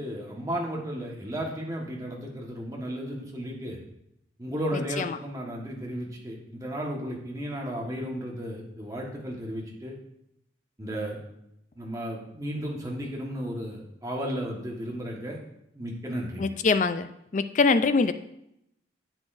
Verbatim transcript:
அம்மான்னு மட்டும் இல்ல, எல்லார்ட்டயுமே அப்படி நடந்துக்கிறது ரொம்ப நல்லதுன்னு சொல்லிட்டு, உங்களோட நிச்சயமா. நேரத்துக்கும் நான் நன்றி தெரிவிச்சுட்டு, இந்த நாள் உங்களுக்கு இனிய நாளா அமையணும்ன்றது வாழ்த்துக்கள் தெரிவிச்சுட்டு, இந்த நம்ம மீண்டும் சந்திக்கணும்னு ஒரு ஆவல்ல வந்து விரும்புறேங்க. மிக்க நன்றி. நிச்சயமாங்க. மிக்க நன்றி. மீண்டும்